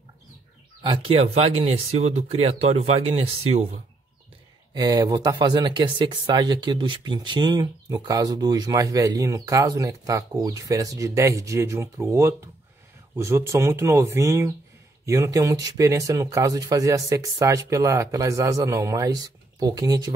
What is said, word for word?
Aqui é Wagner Silva, do criatório Wagner Silva. É, vou estar tá fazendo aqui a sexagem aqui dos pintinhos, no caso dos mais velhinhos, no caso, né, que tá com diferença de dez dias de um para o outro. Os outros são muito novinhos e eu não tenho muita experiência no caso de fazer a sexagem pela, pelas asas não, mas um pouquinho a gente vai